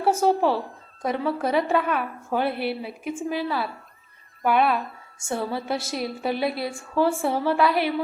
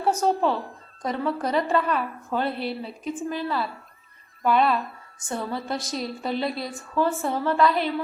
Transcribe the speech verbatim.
का सोपं, कर्म करत राहा, फळ हे नक्कीच मिळणार. बाळा सहमत असशील तर लगेच हो सहमत आहे